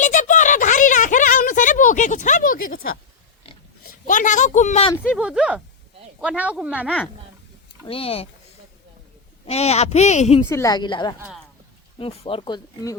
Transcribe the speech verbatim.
चाहिँ पर भारी राखेर आउनु छैन बोकेको छ बोकेको छ कन्ठाको कुम्माम सी बोजू कन्ठाको कुम्माम हा ए ए आफै हिंसी लागिला बा उफ अर्को